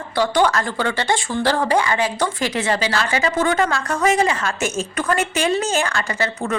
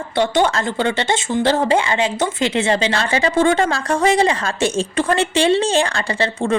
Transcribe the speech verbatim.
তত আলু পরোটাটা সুন্দর হবে আর একদম ফেটে যাবে না। আটাটা পুরোটা মাখা হয়ে গেলে হাতে একটুখানি তেল নিয়ে আটাটার পুরো